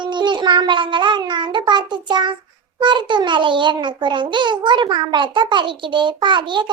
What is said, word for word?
மாம்பழங்களை அண்ணாந்து பார்த்துச்சான். மரத்து மேல ஏறின குரங்கு ஒரு மாம்பழத்தை பறிக்குது. பாதிய